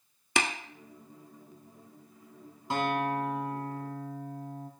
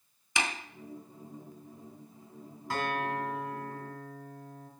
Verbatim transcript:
(no speech)